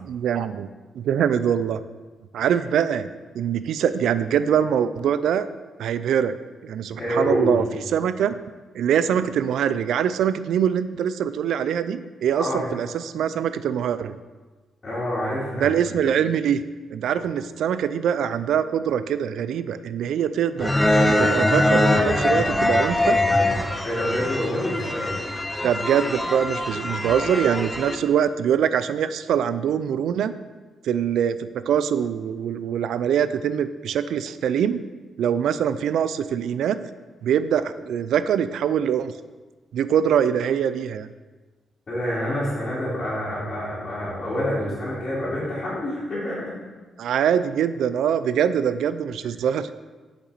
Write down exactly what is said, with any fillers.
جامد جامد والله. عارف بقى ان في س... يعني بجد بقى الموضوع ده هيبهرك، يعني سبحان الله في سمكه اللي هي سمكه المهرج. عارف سمكه نيمو اللي انت لسه بتقول لي عليها دي؟ هي اصلا في اه الاساس اسمها سمكه المهرج، اه ده عارفها. الاسم العلمي ليه. انت عارف ان السمكه دي بقى عندها قدره كده غريبه، اللي هي تقدر تبقى ذكر وفي نفس الوقت تبقى انثى. ايه ده بجد والله؟ ده بجد بقى، مش مش بهزر. يعني في نفس الوقت بيقول لك عشان يحصل عندهم مرونة في ال- في التكاثر وال- والعملية تتم بشكل سليم، لو مثلا في نقص في الإناث بيبدأ ذكر يتحول لأنثى. دي قدرة إلهية ليها يعني. ايه ده يعني انا السنه دي ابقى ابقى ابقى, أبقى ولد والسنه الجايه ابقى بنت حمل؟ عادي جدا، اه بجد، ده بجد مش هزار.